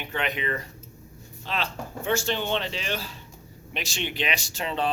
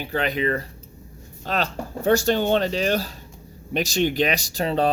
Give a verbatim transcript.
right here. Ah, first thing we want to do, make sure your gas is turned off.